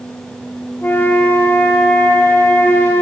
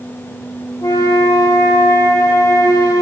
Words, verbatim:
(no speech)